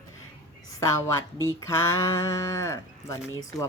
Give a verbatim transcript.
สวัสดีค่ะวันนี้สัว